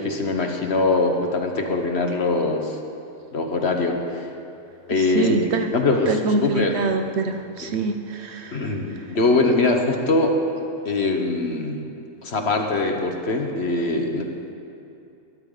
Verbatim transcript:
difícil, me imagino, justamente coordinar los, los horarios. Sí, Eh, está, no, pero está súper. complicado, pero sí. Yo, bueno, mira, justo, eh, o sea, aparte de deporte, eh,